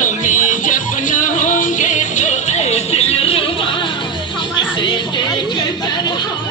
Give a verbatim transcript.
(no speech)